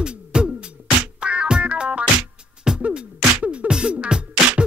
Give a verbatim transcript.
(no speech)